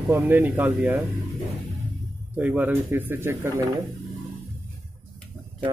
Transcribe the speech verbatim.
को हमने निकाल दिया है, तो एक बार अभी फिर से चेक कर लेंगे।